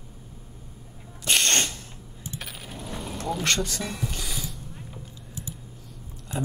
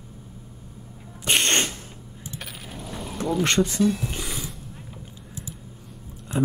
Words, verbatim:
Bogenschützen.